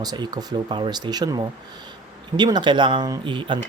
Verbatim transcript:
sa EcoFlow power station mo, hindi mo na kailangang i-unplug